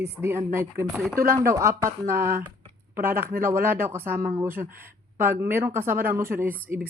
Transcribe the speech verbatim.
is day and night cream. So ito lang daw apat na product nila, wala daw kasamang lotion. Pag merong kasama daw lotion is ibig